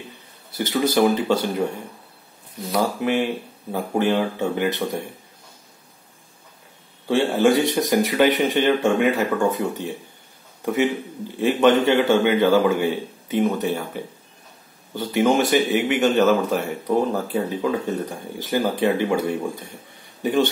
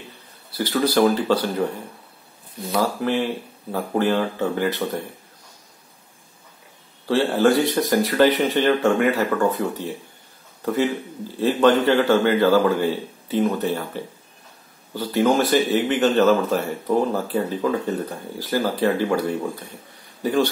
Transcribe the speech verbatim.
Sixty two seventy percent जो है नाक में नाकपुड़ियां टर्मिनेट्स होते हैं। तो ये एलर्जी से सेंसिटाइजेशन से जो टर्मिनेट हाइपरट्रॉफी होती है, तो फिर एक बाजू के अगर टर्मिनेट ज्यादा बढ़ गए, तीन होते हैं यहाँ पे, तो तीनों में से एक भी अगर ज्यादा बढ़ता है तो नाक की हड्डी को ढकेल देता है, इसलिए नाक की हड्डी बढ़ गई बोलते हैं। लेकिन